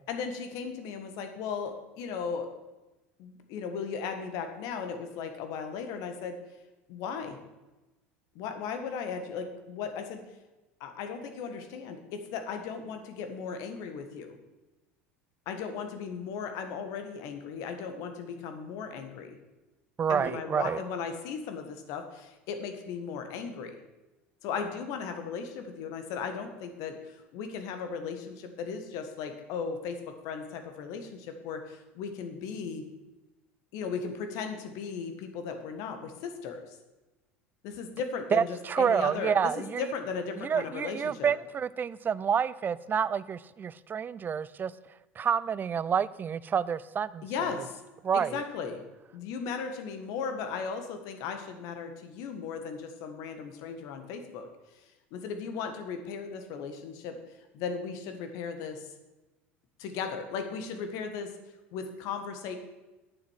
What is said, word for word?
And then she came to me and was like, "Well, you know you know, will you add me back now?" And it was, like, a while later, and I said, "Why? Why why would I add you?" Like, what I said, "I I don't think you understand. It's that I don't want to get more angry with you. I don't want to be more I'm already angry. I don't want to become more angry. And when I Right, wa right. and when I see some of this stuff, it makes me more angry. So I do wanna have a relationship with you." And I said, "I don't think that we can have a relationship that is just like, oh, Facebook friends type of relationship where we can be you know, we can pretend to be people that we're not. We're sisters. This is different than That's just any true, other this yeah, is you're different than a different kind you're of you you've been relationship." through things in life, it's not like you're s you're strangers just commenting and liking each other's sentences. Yes, Right. exactly. You matter to me more, but I also think I should matter to you more than just some random stranger on Facebook. And I said, "If you want to repair this relationship, then we should repair this together. Like, we should repair this with conversation